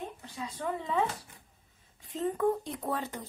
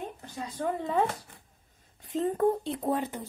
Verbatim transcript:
O sea, son las cinco y cuarto.